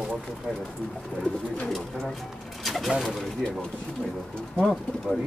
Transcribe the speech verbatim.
ها